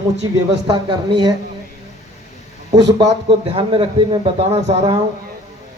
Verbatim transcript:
ऊंची व्यवस्था करनी है। उस बात को ध्यान में रखते मैं बताना चाह रहा हूं